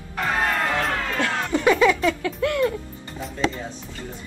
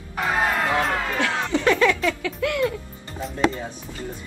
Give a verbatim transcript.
Candeias.